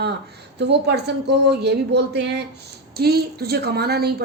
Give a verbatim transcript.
हाँ, तो वो पर्सन को ये भी बोलते हैं कि तुझे कमाना नहीं